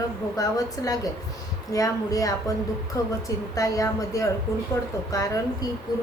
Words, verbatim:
भोगावंच लागेल. यामुळे आपण दुःख व चिंता यामध्ये अडकून पडतो. कारण की पूर्व